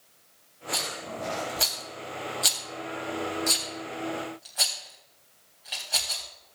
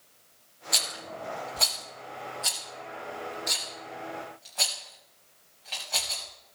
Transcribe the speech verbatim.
(no speech)